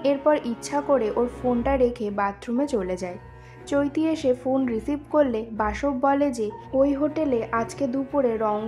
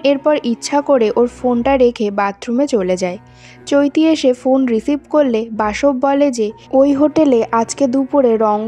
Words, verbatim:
এরপর ইচ্ছা করে ওর ফোনটা রেখে বাথরুমে চলে যায়। চৈতি এসে ফোন রিসিভ করলে বাসব বলে যে ওই হোটেলে আজকে দুপুরে রং